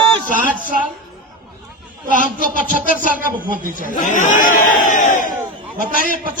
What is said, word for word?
साठ साल तो हमको पचहत्तर साल का मुख्यमंत्री चाहिए। बताइए